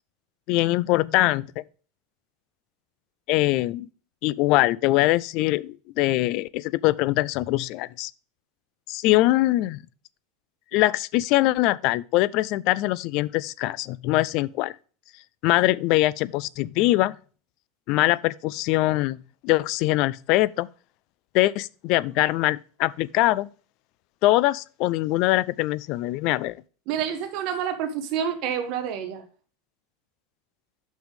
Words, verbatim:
bien importante. Eh, Igual, te voy a decir de ese tipo de preguntas que son cruciales. Si un, la asfixia neonatal puede presentarse en los siguientes casos, tú me vas a decir en cuál. Madre V I H positiva, mala perfusión de oxígeno al feto, test de Apgar mal aplicado, todas o ninguna de las que te mencioné. Dime a ver. Mira, yo sé que una mala perfusión es una de ellas.